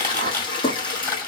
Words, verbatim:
(no speech)